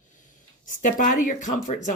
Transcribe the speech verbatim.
Step out of your comfort zone.